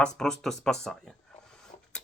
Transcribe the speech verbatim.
Нас просто спасає.